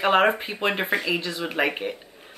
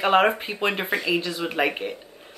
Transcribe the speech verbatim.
A lot of people in different ages would like it.